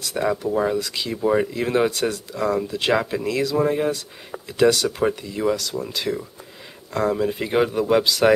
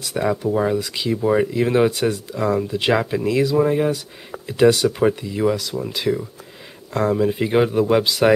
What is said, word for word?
It's the Apple wireless keyboard. Even though it says um, the Japanese one, I guess, it does support the U S one too. Um, and if you go to the website